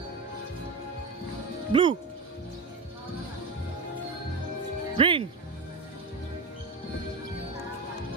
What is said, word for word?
Blue. Green.